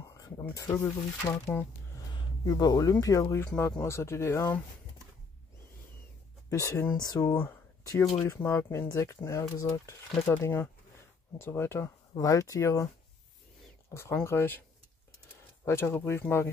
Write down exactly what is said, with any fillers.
mit Vögelbriefmarken, über Olympia-Briefmarken aus der D D R bis hin zu Tierbriefmarken, Insekten eher gesagt, Schmetterlinge und so weiter, Waldtiere aus Frankreich, weitere Briefmarken.